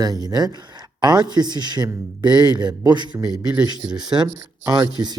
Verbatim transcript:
Yine A kesişim B ile boş kümeyi birleştirirsem A kesişim